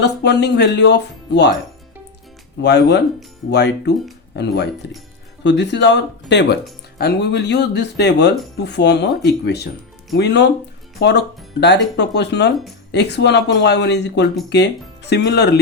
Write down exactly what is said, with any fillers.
corresponding value of y, y one, y two and y three. So this is our table, and we will use this table to form a equation. We know for a direct proportional x one upon y one is equal to k. Similarly